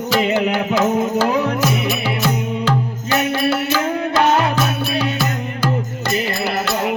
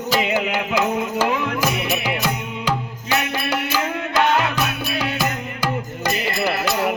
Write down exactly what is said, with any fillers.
ಹೇಳಬಹುದು